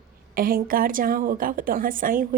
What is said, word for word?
अहंकार जहाँ होगा तो वहाँ साईं